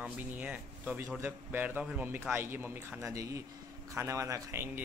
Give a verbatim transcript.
काम भी नहीं है, तो अभी थोड़ी देर बैठता हूँ, फिर मम्मी खाएगी, मम्मी खाना देगी, खाना वाना खाएंगे।